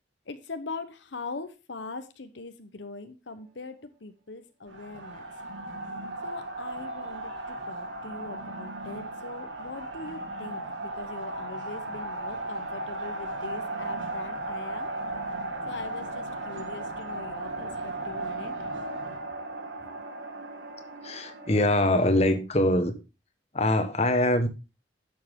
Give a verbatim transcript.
It's about how fast it is growing compared to people's awareness. So I wanted to talk to you about it. So what do you think? Because you've always been more comfortable with this app than I am. So I was just curious to know your perspective on it. Yeah, like uh, I, I have